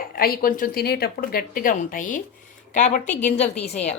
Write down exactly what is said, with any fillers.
అవి కొంచెం తినేటప్పుడు గట్టిగా ఉంటాయి కాబట్టి గింజలు తీసేయాలి.